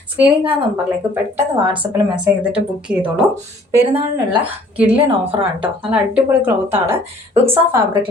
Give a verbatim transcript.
സ്ക്രീനിൽ ആ നമ്പറിലേക്ക് പെട്ടെന്ന് വാട്സപ്പിൽ മെസ്സേജ് ചെയ്തിട്ട് ബുക്ക് ചെയ്തോളൂ. പെരുന്നാളിനുള്ള കിഡ്ലൻ ഓഫറാണ് കേട്ടോ. നല്ല അടിപൊളി ക്ലോത്താണ്. റുക്സ ഫാബ്രിക്